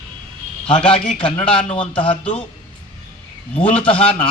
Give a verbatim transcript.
ಹಾಗಾಗಿ ಕನ್ನಡ ಅನ್ನುವಂತಹದ್ದು ಮೂಲತಃ